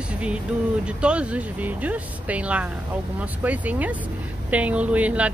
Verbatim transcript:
Do, de todos os vídeos, tem lá algumas coisinhas. Tem o Luiz lá